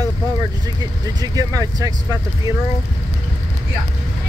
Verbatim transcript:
Palmer, did you get did you get my text about the funeral? Yeah.